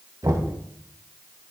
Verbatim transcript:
(no speech)